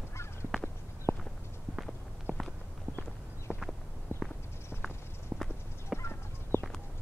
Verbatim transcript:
(no speech)